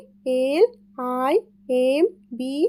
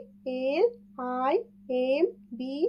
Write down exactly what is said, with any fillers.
L I M B